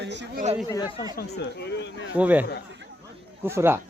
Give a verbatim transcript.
बबे गुफुरा